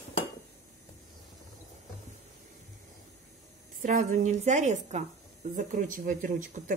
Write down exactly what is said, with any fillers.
Сразу нельзя резко закручивать ручку, так